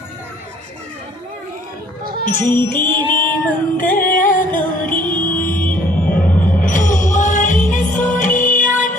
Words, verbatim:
Jai Devi Mangala Gauri